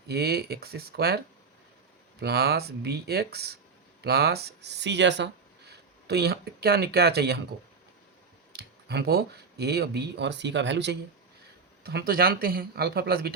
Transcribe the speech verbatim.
ए x square plus B x plus सी जैसा। तो यहाँ पे क्या क्या चाहिए हमको, हमको ए और बी और सी का वैल्यू चाहिए। तो हम तो जानते हैं अल्फा प्लस बीटा